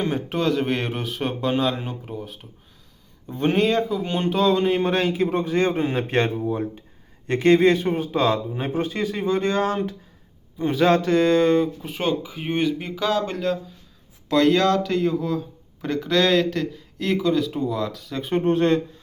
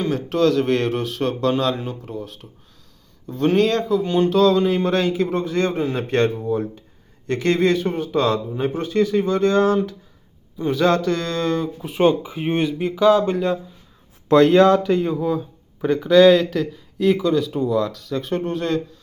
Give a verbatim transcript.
Теж вирус банально просто. В них вмонтований маленький блок живлення на п'ять вольт, який вийшов з ладу. Найпростіший варіант – взяти кусок ю ес бі кабеля, впаяти його, приклеїти і користуватися. Якщо дуже